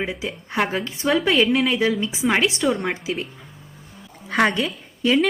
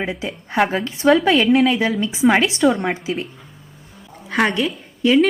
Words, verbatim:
ಬಿಡುತ್ತೆ. ಹಾಗಾಗಿ ಸ್ವಲ್ಪ ಎಣ್ಣೆನ ಇದರಲ್ಲಿ ಮಿಕ್ಸ್ ಮಾಡಿ ಸ್ಟೋರ್ ಮಾಡ್ತೀವಿ. ಹಾಗೆ ಎಣ್ಣೆ